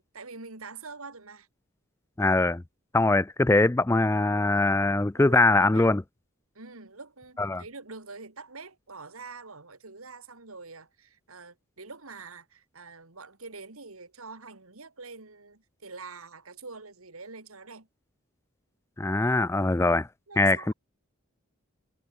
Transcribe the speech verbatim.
Tại vì mình tá sơ qua rồi mà. À, xong rồi cứ thế bạn mà cứ ra là ăn Bếp. luôn. Ừm, lúc Ờ. thấy được được rồi thì tắt bếp, bỏ ra, bỏ mọi thứ ra, xong rồi à, à, đến lúc mà à, bọn kia đến thì cho hành hiếc lên, thì là cà chua là gì đấy lên cho nó đẹp. À, ờ rồi. Làm Nghe sao?